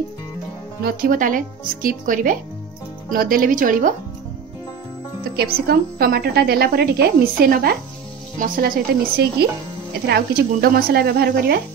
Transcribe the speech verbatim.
नथिबो ताले स्किप करिवे न देले भी चलिबो। तो कैप्सिकम टमाटोटा देला परे टिके मिसे नबा मसला सहित मिसेकी एथरा आउ किछि गुंड मसला व्यवहार करिवे।